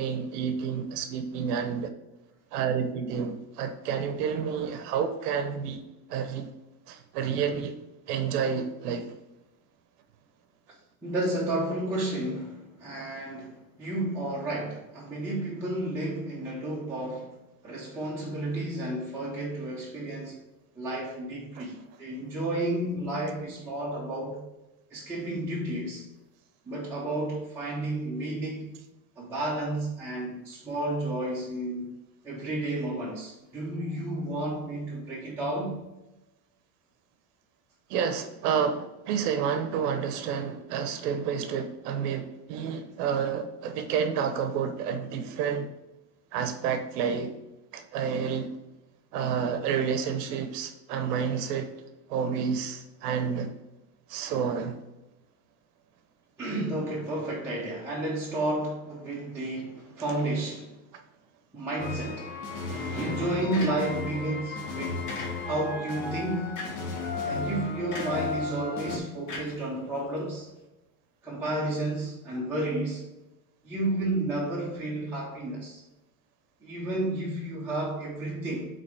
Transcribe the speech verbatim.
eating, sleeping, and uh, repeating. Uh, can you tell me how can we uh, re- really enjoy life? That's a thoughtful question, and you are right. Uh, Many people live in a loop of responsibilities and forget to experience life deeply. Enjoying life is not about escaping duties, but about finding meaning, a balance, and small joys in everyday moments. Do you want me to break it down? Yes, uh, please, I want to understand uh, step by step. Uh, maybe uh, we can talk about a different aspect like uh, uh, relationships, a mindset, hobbies, and so on. Okay, perfect idea. And let's start with the foundation mindset. Enjoying life begins with how you think. And if your mind is always focused on problems, comparisons, and worries, you will never feel happiness. Even if you have everything,